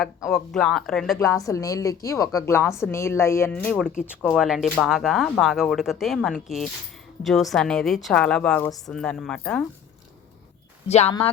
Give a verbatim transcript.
ఒక గ్లా రెండు గ్లాసుల నీళ్ళకి ఒక గ్లాసు నీళ్ళు అవన్నీ ఉడికించుకోవాలండి. బాగా బాగా ఉడికితే మనకి జ్యూస్ అనేది చాలా బాగా వస్తుంది అన్నమాట. జామ